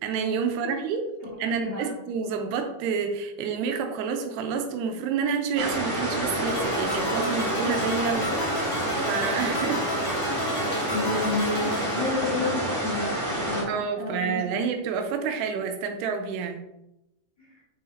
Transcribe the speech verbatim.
انا يوم فرحي انا لبست وظبطت الميك اب خلاص وخلصت، والمفروض ان انا همشي، وهي اصلا ما كانتش لسه لبست، يعني كانت واقفه مبهوره بيا و... ف... اه فهي بتبقى فتره حلوه استمتعوا بيها.